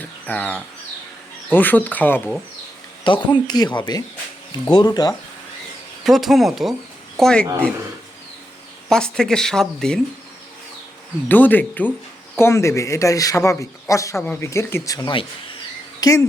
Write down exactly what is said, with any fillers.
ঔষধ খাওয়াবো তখন কি হবে, গরুটা প্রথমত কয়েকদিন পাঁচ থেকে সাত দিন দুধ একটু কম দেবে, এটাই স্বাভাবিক, অস্বাভাবিকের কিচ্ছু নয়। কিন্তু